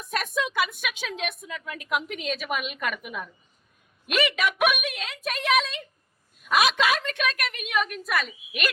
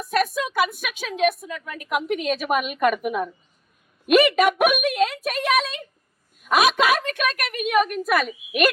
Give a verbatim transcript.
Cess construction చేస్తున్నటువంటి company యజమానులు కడుతున్నారు. ఈ డబ్బుల్ని ఏం చెయ్యాలి? ఆ కార్మికులకే వినియోగించాలి. ఈ